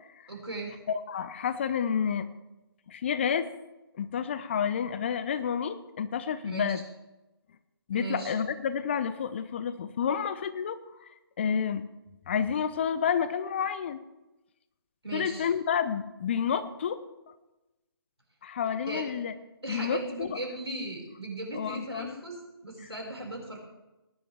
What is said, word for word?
اوكي. حصل ان في غاز انتشر حوالين غا- غاز مميت انتشر في البلد، ماشي. بيطلع ماشي. الغاز ده بيطلع لفوق لفوق لفوق، فهم فضلوا آه عايزين يوصلوا بقى لمكان معين، طول ماشي. الفيلم بقى بينطوا حوالين ال... إيه، الحاجات دي بينطوا بتجيب لي بتجيب لي ضيق والله. تنفس، بس ساعات بحب اتفرج.